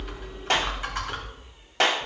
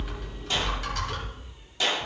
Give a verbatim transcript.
(no speech)